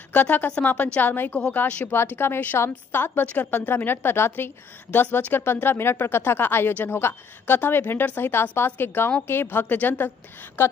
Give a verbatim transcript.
कथा का समापन चार मई को होगा। शिव वाटिका में शाम सात बजकर पंद्रह मिनट पर रात्रि दस बजकर पंद्रह मिनट पर कथा का आयोजन होगा। कथा में भिंडर सहित आसपास के गांवों के भक्तजन कथा